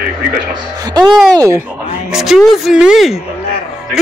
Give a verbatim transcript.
繰り返します。おお、excuse me。